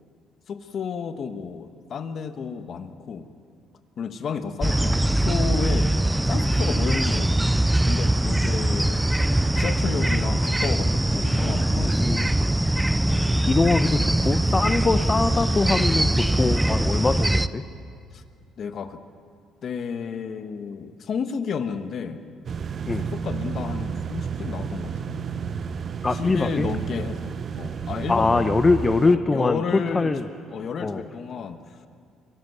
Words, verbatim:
숙소도 뭐 딴 데도 많고, 물론 지방이 더 싸니까 숙소에 짱스터가 모여있는 근데 그게 지하철역이랑 가까워가지고 이동하기도 좋고, 싼 거 싸다고 하면 보통 한 얼마 정도인데? 내가 그때 성수기였는데 응. 숙소가 인당 한 삼십 분 나왔던 것 같아. 아, 일 박에? 넘게 해서. 어, 아, 아 열흘, 열흘 동안 열흘, 토탈 어, 열흘 어. 잘 동안